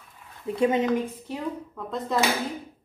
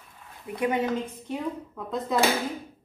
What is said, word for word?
देखिए मैंने मिक्स की हूँ, वापस डालूंगी।